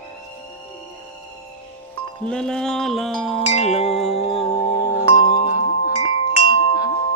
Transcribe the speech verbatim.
La la la la.